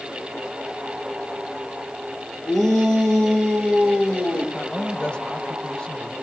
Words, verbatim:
Ooh.